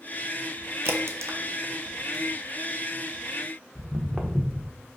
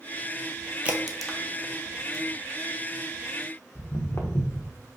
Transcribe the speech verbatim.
(no speech)